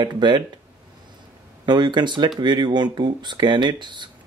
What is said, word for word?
at bed. Now you can select where you want to scan it.